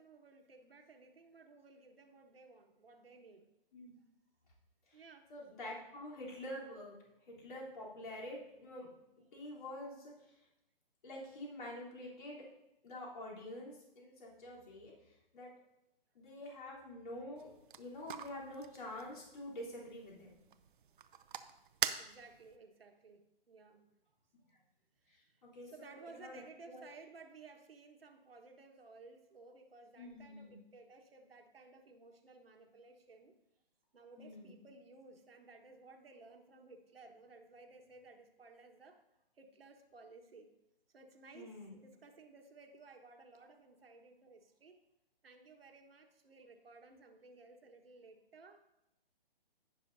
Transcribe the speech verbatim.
who will take back anything, but who will give them what they want, what they need. Mm. Yeah. So that's how Hitler worked. Hitler popularity was like he manipulated the audience in such a way that they have no, you know, they have no chance to disagree with him. Exactly, exactly. Yeah. Okay, So that so was in the our negative side, but we have seen some positives also, because that kind of Mhm. dictatorship, that kind of emotional manipulation, nowadays Mhm. people use, and that is what they learn from Hitler. No, that's why they say that is called as the Hitler's policy. So it's nice Hmm. discussing this with you. I got a lot of insight into history. Thank you very much. We'll record on something else a little later.